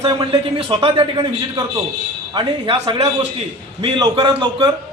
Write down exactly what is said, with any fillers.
म्हणले की मी स्वतः त्या ठिकाणी व्हिजिट करतो आणि ह्या सगळ्या गोष्टी मी लवकरात लवकर